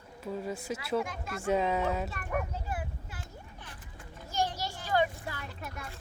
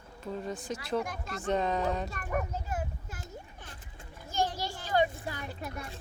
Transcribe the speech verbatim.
Burası çok güzel. Yengeç gördük arkadaşlar.